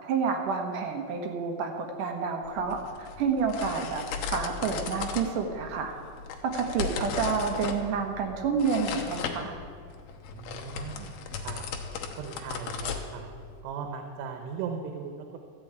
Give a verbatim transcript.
ถ้าอยากวางแผนไปดูปรากฏการณ์ดาวเคราะห์ให้มีโอกาสแบบฟ้าเปิดมากที่สุดอะค่ะปกติเขาจะเดินทางกันช่วงเดือนไหนกันคะครับคนไทยนะครับก็มักจะนิยมไปดูปรากฏ